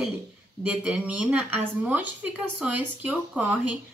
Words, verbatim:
Ele determina as modificações que ocorrem